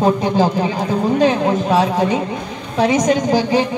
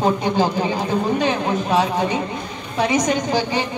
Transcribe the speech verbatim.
ಕೊಟ್ಟಿರ್ತಾರೆ. ಅದು ಮುಂದೆ ಒಂದು ಪಾರ್ಕಲ್ಲಿ ಪರಿಸರದ ಬಗ್ಗೆ